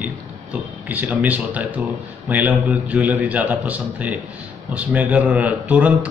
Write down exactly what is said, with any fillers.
तो किसी का मिस होता है तो महिलाओं को ज्वेलरी ज़्यादा पसंद है, उसमें अगर तुरंत